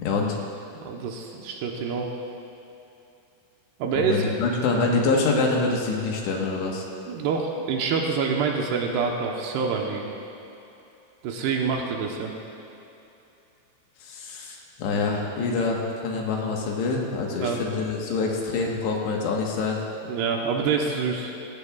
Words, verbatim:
Ja, und? Und das stört ihn auch. Aber er ist. Weil die Deutschland werden, wird es ihn nicht stören, oder was? Doch, ihn stört es allgemein, dass seine Daten auf Servern liegen. Deswegen macht er das ja. Naja, jeder kann ja machen, was er will. Also ich ja. finde, so extrem braucht man jetzt auch nicht sein. Ja, aber der ist süß.